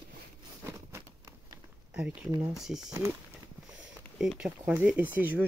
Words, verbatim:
avec une lance ici et cœur croisé. Et si je veux